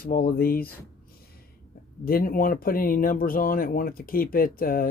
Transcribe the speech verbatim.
All of these. Didn't want to put any numbers on it, wanted to keep it uh,